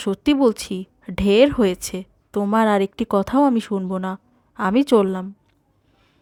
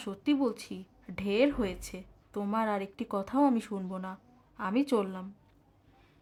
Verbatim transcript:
সত্যি বলছি, ঢের হয়েছে। তোমার আর একটি কথাও আমি শুনবো না। আমি চললাম।